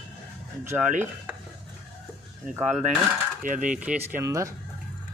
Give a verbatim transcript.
जाली निकाल देंगे। यह देखिए इसके अंदर